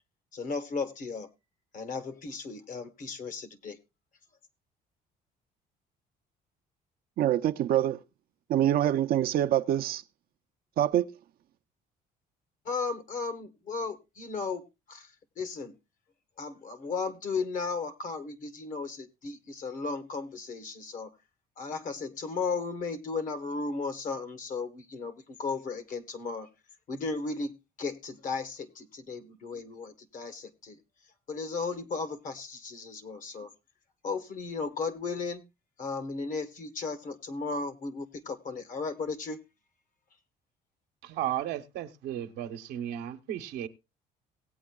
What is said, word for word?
So enough love to y'all, and have a peaceful, um, peaceful rest of the day. All right, thank you, brother. I mean, you don't have anything to say about this topic? Um, um, well, you know, listen, I'm, what I'm doing now, I can't really, because you know it's a deep, it's a long conversation. So, uh, like I said, tomorrow we may do another room or something. So we, you know, we can go over it again tomorrow. We didn't really get to dissect it today the way we wanted to dissect it, but there's a whole heap of other passages as well. So, hopefully, you know, God willing, um, in the near future, if not tomorrow, we will pick up on it. All right, Brother True. Oh, that's that's good, Brother Shimeon. Appreciate it.